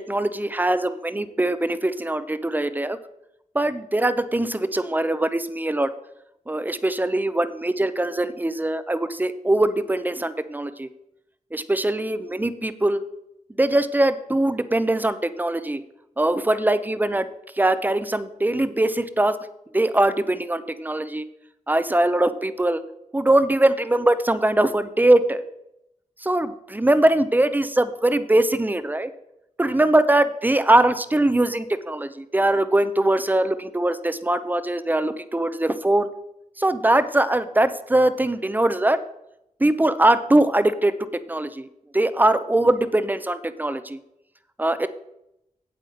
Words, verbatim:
Technology has a many be- benefits in our day-to-day life, but there are the things which wor- worries me a lot. Uh, especially one major concern is, uh, I would say, over dependence on technology. Especially many people, they just uh, too dependence on technology. Uh, for like even uh, ca- carrying some daily basic tasks, they are depending on technology. I saw a lot of people who don't even remember some kind of a date. So remembering date is a very basic need, right? To remember that they are still using technology. They are going towards uh, looking towards their smartwatches. They are looking towards their phone. So that's uh, that's the thing denotes that people are too addicted to technology. They are over dependent on technology. Uh,